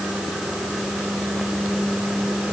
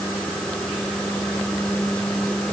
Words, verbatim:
(no speech)